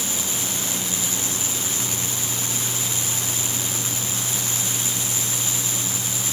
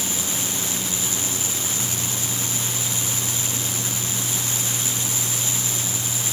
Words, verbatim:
(no speech)